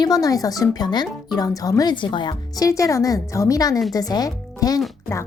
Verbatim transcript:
일본어에서 쉼표는 이런 점을 찍어요. 실제로는 점이라는 뜻의 댕라고